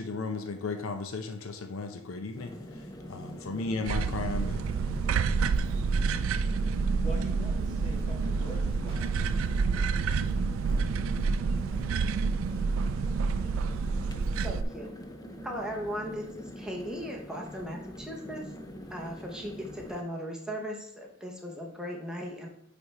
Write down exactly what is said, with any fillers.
The room has been great conversation. I trust everyone has a great evening. Uh, for me and my crime. Thank you. Hello, everyone. This is Katie in Boston, Massachusetts, uh, from She Gets It Done Notary Service. This was a great night. And